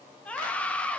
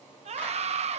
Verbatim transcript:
(no speech)